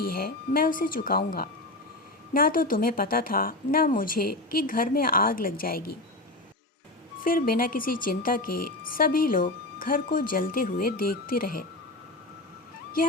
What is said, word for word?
है मैं उसे चुकाऊंगा। ना तो तुम्हें पता था ना मुझे कि घर में आग लग जाएगी। फिर बिना किसी चिंता के सभी लोग घर को जलते हुए देखते रहे। यह